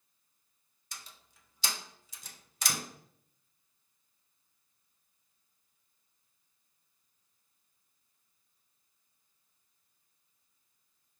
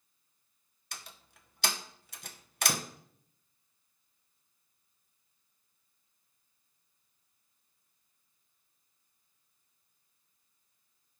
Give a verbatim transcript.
(no speech)